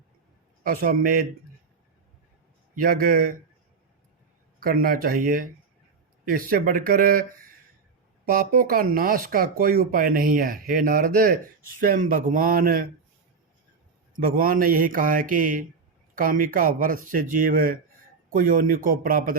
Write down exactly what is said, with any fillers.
अश्वमेध यज्ञ करना चाहिए। इससे बढ़कर पापों का नाश का कोई उपाय नहीं है। हे नारद, स्वयं भगवान भगवान ने यही कहा है कि कामिका व्रत से जीव को योनि को प्राप्त